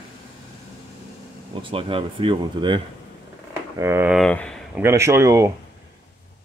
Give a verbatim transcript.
Looks like I have three of them today. Uh, I'm gonna show you